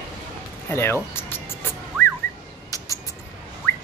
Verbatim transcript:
Hello.